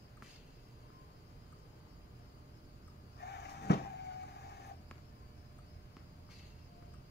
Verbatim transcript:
(no speech)